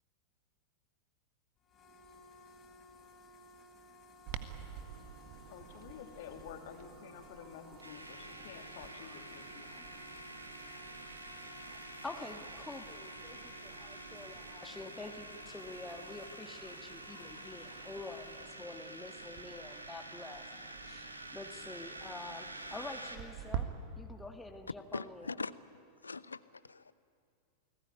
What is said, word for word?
Okay, cool. Ashley, and thank you, Taria. We appreciate you even being on this morning, listening in. God bless. Let's see. Um, all right, Teresa, you can go ahead and jump on in.